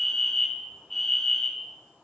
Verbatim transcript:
(no speech)